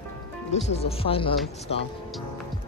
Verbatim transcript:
This is the final stop.